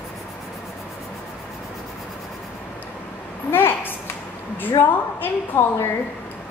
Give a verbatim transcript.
Next, draw in color